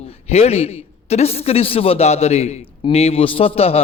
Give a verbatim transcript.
ಹೇಳಿ ತಿರಸ್ಕರಿಸುವುದಾದರೆ ನೀವು ಸ್ವತಃ